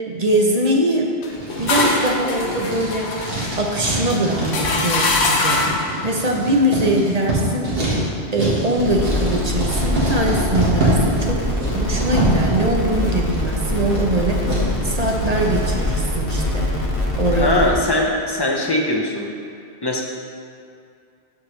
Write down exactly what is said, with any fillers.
Gezmeyi biraz daha orada böyle akışına bırakmak gerekiyor. Mesela bir müzeye gidersin, on dakika geçiyorsun, bir tanesini gidersin, çok hoşuna gider, ne olduğunu bile bilmezsin, orada böyle saatler geçirirsin işte. Oraya. Ha, sen, sen şey diyorsun, mesela